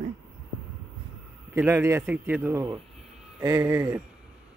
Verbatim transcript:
Aquilo ali é sentido é,